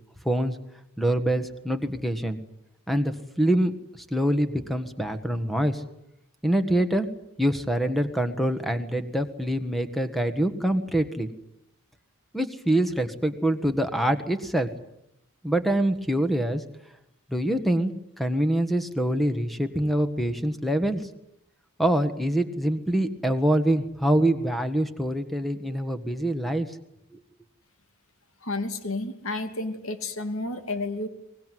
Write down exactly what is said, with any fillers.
Phones, doorbells, notification, and the film slowly becomes background noise. In a theater, you surrender control and let the filmmaker guide you completely, which feels respectful to the art itself. But I am curious, do you think convenience is slowly reshaping our patience levels? Or is it simply evolving how we value storytelling in our busy lives? Honestly, I think it's a more evalu-